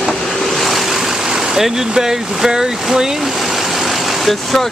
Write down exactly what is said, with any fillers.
Engine bay is very clean. This truck